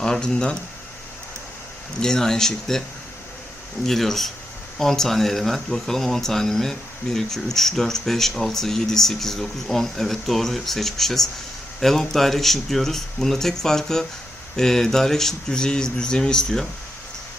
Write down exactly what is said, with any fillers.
Ardından yine aynı şekilde geliyoruz. on tane element. Bakalım on tane mi? bir, iki, üç, dört, beş, altı, yedi, sekiz, dokuz, on. Evet, doğru seçmişiz. Along direction diyoruz. Bunda tek farkı e, direction düzeyi düzlemi istiyor.